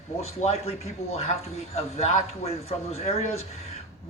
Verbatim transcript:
Most likely people will have to be evacuated from those areas.